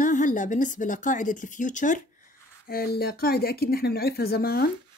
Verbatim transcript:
هلا بالنسبة لقاعدة الفيوتشر، القاعدة أكيد نحن بنعرفها زمان،